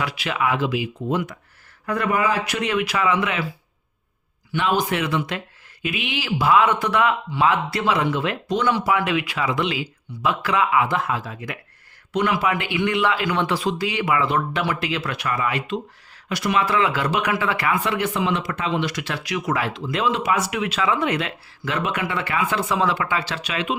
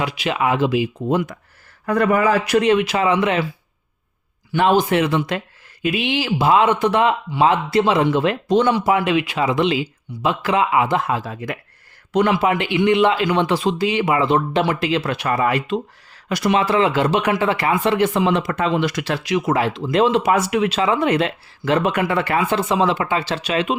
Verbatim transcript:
ಚರ್ಚೆ ಆಗಬೇಕು ಅಂತ. ಅಂದರೆ ಬಹಳ ಅಚ್ಚರಿಯ ವಿಚಾರ ಅಂದರೆ ನಾವು ಸೇರಿದಂತೆ ಇಡೀ ಭಾರತದ ಮಾಧ್ಯಮ ರಂಗವೇ ಪೂನಂ ಪಾಂಡೆ ವಿಚಾರದಲ್ಲಿ ಬಕ್ರ ಆದ ಹಾಗಾಗಿದೆ. ಪೂನಂ ಪಾಂಡೆ ಇನ್ನಿಲ್ಲ ಎನ್ನುವಂಥ ಸುದ್ದಿ ಬಹಳ ದೊಡ್ಡ ಮಟ್ಟಿಗೆ ಪ್ರಚಾರ ಆಯಿತು. ಅಷ್ಟು ಮಾತ್ರ ಅಲ್ಲ, ಗರ್ಭಕಂಠದ ಕ್ಯಾನ್ಸರ್ಗೆ ಸಂಬಂಧಪಟ್ಟಾಗ ಒಂದಷ್ಟು ಚರ್ಚೆಯೂ ಕೂಡ ಆಯಿತು. ಒಂದೇ ಒಂದು ಪಾಸಿಟಿವ್ ವಿಚಾರ ಅಂದರೆ ಇದೆ, ಗರ್ಭಕಂಠದ ಕ್ಯಾನ್ಸರ್ಗೆ ಸಂಬಂಧಪಟ್ಟಾಗ ಚರ್ಚೆ ಆಯಿತು.